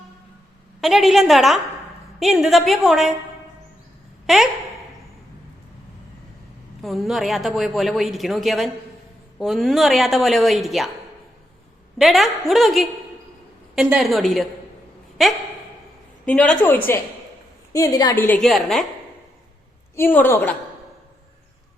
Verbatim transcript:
അതിൻ്റെ അടിയിൽ എന്താടാ? നീ എന്ത് തപ്പിയാ പോണേ? ഏ ഒന്നും അറിയാത്ത പോയ പോലെ പോയി ഇരിക്കണ നോക്കിയവൻ. ഒന്നും അറിയാത്ത പോലെ പോയി ഇരിക്കുക. ഡേടാ ഇങ്ങോട്ട് നോക്കി. എന്തായിരുന്നു അടിയില്? ഏ നിന്നോടാ ചോദിച്ചേ, നീ എന്തിനാ അടിയിലേക്ക് കയറണേ? ഇങ്ങോട്ട് നോക്കടാ.